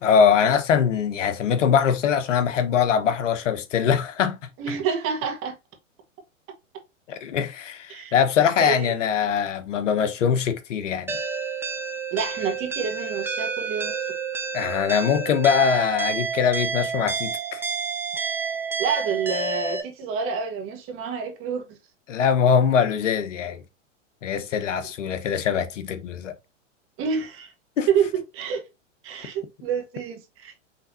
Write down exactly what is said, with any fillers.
اه انا اصلا يعني سميتهم بحر ستيلا عشان انا بحب اقعد على البحر واشرب ستيلا. لا بصراحة يعني انا ما بمشيهمش كتير يعني. لا احنا تيتي لازم نمشيها كل يوم الصبح. انا ممكن بقى اجيب كده بيتمشوا مع تيتك. لا ده ال- تيتي صغيرة قوي، لو مشي معاها ياكلوا. لا ما هم لزاز يعني. هي ستيلا عسولة كده شبه تيتك بالظبط. لذيذ.